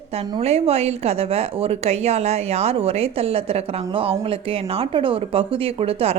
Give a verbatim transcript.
தன் நுழைவாயில் கதவை ஒரு கையால் யார் ஒரே தள்ள திறக்கிறாங்களோ அவங்களுக்கு என் நாட்டோட ஒரு பகுதியை கொடுத்து